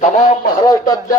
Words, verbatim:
तमाम महाराष्ट्रातल्या